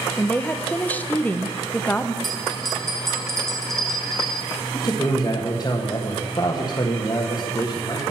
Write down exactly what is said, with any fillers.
When they had finished eating, the gods... Typically, that hotel, that was a closet, so I didn't have a